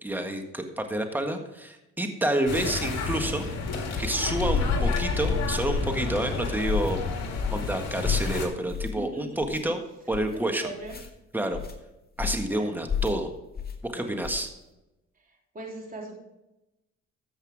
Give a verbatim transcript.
y ahí parte de la espalda. Y tal vez incluso que suba un poquito, solo un poquito, ¿eh? No te digo onda carcelero, pero tipo un poquito por el cuello. Claro, así, de una, todo. ¿Vos qué opinás? Pues estás